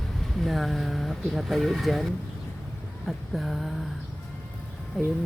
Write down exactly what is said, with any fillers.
na pinatayo dyan. At uh, ayun